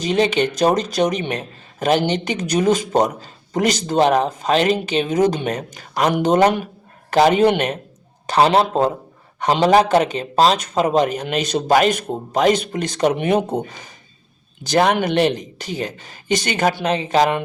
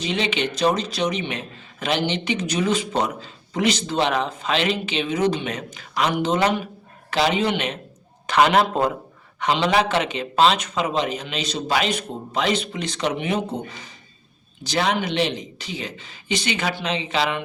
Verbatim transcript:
जिले के चौड़ी चौड़ी में राजनीतिक जुलूस पर पुलिस द्वारा फायरिंग के विरोध में आंदोलनकारियों ने थाना पर हमला करके पाँच फरवरी उन्नीस सौ बाईस को बाईस पुलिसकर्मियों को जान ले ली। ठीक है, इसी घटना के कारण